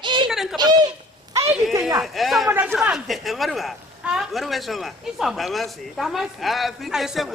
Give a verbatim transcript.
Marwa. Marwa sama. Tamasi. Tamasi. Ah, fikir saya